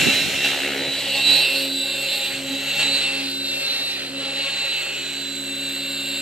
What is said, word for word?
(no speech)